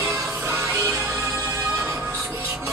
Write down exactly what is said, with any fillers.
(no speech)